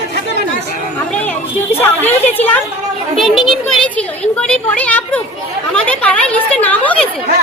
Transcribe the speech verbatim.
আমরা অফিসে আগেও গেছিলাম, পেন্ডিং ইনকোয়ারি ছিল, ইনকোয়ারি পরে অ্যাপ্রুভ, আমাদের পাড়ায় লিস্টে নামও গেছে।